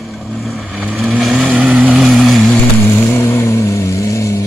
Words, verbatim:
(no speech)